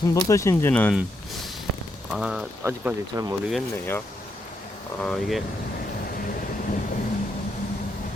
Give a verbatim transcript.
무슨 버섯인지는 아, 아직까지 잘 모르겠네요. 어, 이게